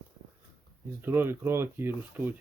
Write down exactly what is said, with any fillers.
І здорові кролики і ростуть.